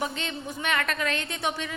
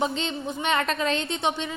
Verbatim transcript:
बग्गी उसमें अटक रही थी तो फिर